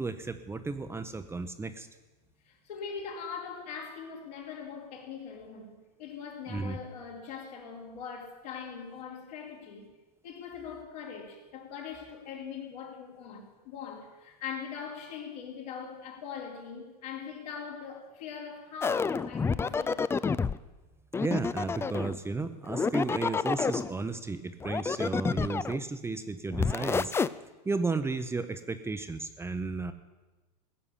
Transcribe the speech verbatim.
to accept whatever answer comes next. So maybe the art of asking was never about technical, you know. It was never Mhm. uh, just about words, timing, or strategy. It was about courage, the courage to admit what you want, want, and without shrinking, without apology, and without the fear of how people might perceive you. Yeah, uh, because you know, asking uh, forces honesty. It brings your, you face to face with your desires, your boundaries, your expectations, and uh,